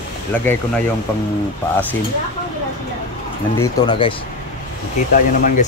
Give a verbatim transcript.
lagay ko na yung pang paasim. Nandito na guys. Nakita nyo naman guys.